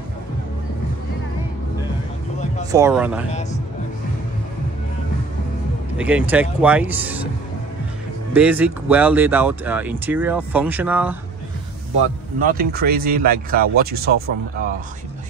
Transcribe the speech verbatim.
Forerunner. Again, tech-wise, basic, well laid out uh, interior, functional, but nothing crazy like uh, what you saw from uh,